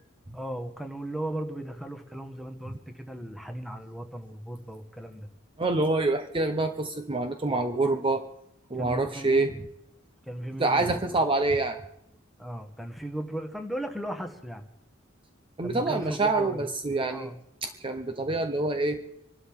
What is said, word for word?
اه، وكانوا اللي هو برضو بيدخلوا في كلامهم زي ما انت قلت كده الحنين على الوطن والغربة والكلام ده. اه، اللي هو يحكي لك بقى قصة معاناته مع الغربة وما كان اعرفش كان ايه. كان في انت منهم. عايزك تصعب عليه يعني. اه، كان في جبر، كان بيقول لك اللي هو حاسه يعني. كان لما بيطلع كان في مشاعره غربة. بس يعني اه. كان بطريقة اللي هو ايه،